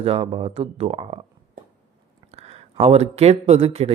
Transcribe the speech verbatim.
ஜாபாத்து துஆ. அவர் கேட்பது கிடைக்கும்.